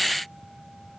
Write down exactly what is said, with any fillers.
(no speech)